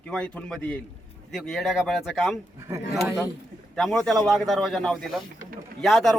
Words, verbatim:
किंवा इथून मध्ये येईल, ते येड्या गाभाळ्याचं काम नव्हतं, त्यामुळे त्याला वाघ दरवाजा नाव दिलं. या दरवाजा